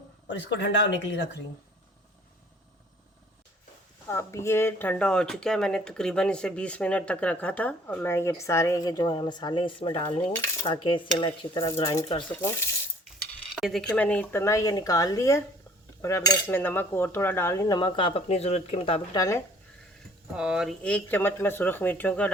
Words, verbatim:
और इसको ठंडा होने के लिए रख रही हूँ। अब ये ठंडा हो चुका है, मैंने तकरीबन इसे बीस मिनट तक रखा था और मैं ये सारे ये जो है मसाले इसमें डाल रही हूँ ताकि इससे मैं अच्छी तरह ग्राइंड कर सकूँ। ये देखिए मैंने इतना ये निकाल लिया और अब मैं इसमें नमक और थोड़ा डाल रही हूँ। नमक आप अपनी ज़रूरत के मुताबिक डालें और एक चम्मच मैं सुरख मिर्चों का